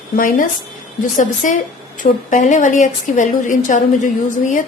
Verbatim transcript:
minus जो सबसे छोट पहले वाली एक्स की वैल्यू इन चारों में जो यूज हुई है